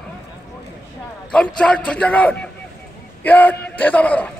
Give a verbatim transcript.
검찰총장은 예 대답하라.